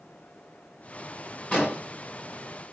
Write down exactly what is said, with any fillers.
(no speech)